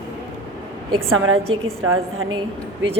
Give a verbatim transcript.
एक साम्राज्य की राजधानी विजय